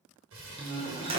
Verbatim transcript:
(no speech)